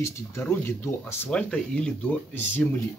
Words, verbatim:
чистить дороги до асфальта или до земли.